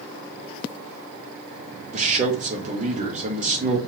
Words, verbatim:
The shouts of the leaders and the snow